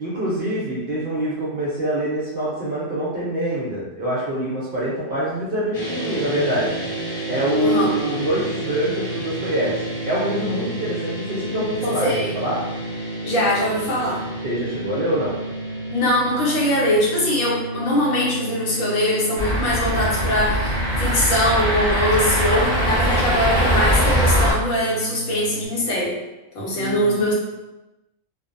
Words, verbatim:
Inclusive, teve um livro que eu comecei a ler nesse final de semana que eu não terminei ainda. Eu acho que eu li umas quarenta páginas, o livro é bem pequenininho, na verdade. É o Noites Brancas do Dostoiévski. É um livro muito interessante, não sei se você já ouviu falar. Sei. falar. Já, já ouvi falar. Você já chegou a ler ou não? Não, nunca cheguei a ler. Tipo assim, eu normalmente os livros que eu leio eles são muito mais voltados para ficção, romance. Eu, na verdade, agora o que mais estou gostando é de suspense e de mistério. Estão sendo os meus